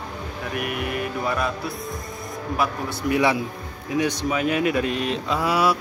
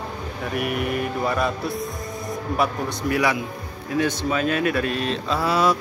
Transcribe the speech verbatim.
dari dua ratus empat puluh sembilan. Ini semuanya ini dari uh,